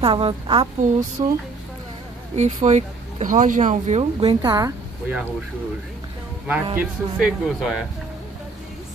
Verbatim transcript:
Tava a pulso e foi rojão, viu? Aguentar. Foi a roxo hoje. Mas ah, aquele sossegou, olha.